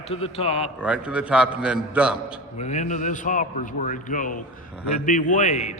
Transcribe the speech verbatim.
to the top. Right to the top and then dumped. Went into this hopper is where it'd go. Uh-huh. It'd be weighed.